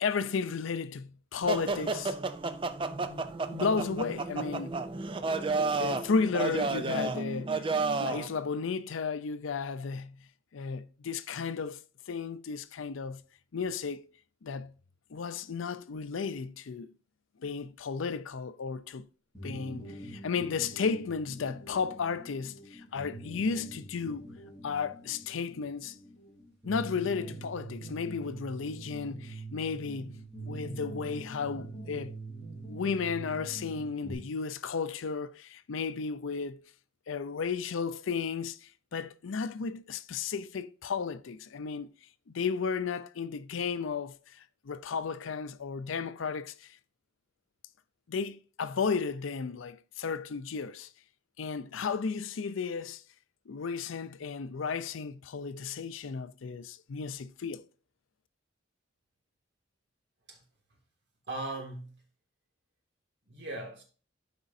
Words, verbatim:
everything related to politics blows away. I mean, uh, Thriller, uh, you got the La Isla Bonita, you got the, uh, this kind of thing, this kind of music that was not related to being political or to being, I mean, the statements that pop artists are used to do are statements not related to politics, maybe with religion, maybe with the way how uh, women are seen in the U S culture, maybe with uh, racial things, but not with specific politics. I mean, they were not in the game of Republicans or Democrats. They avoided them like thirteen years. And how do you see this recent and rising politicization of this music field? Um, yes.